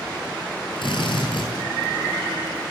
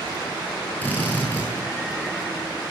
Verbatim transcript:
(no speech)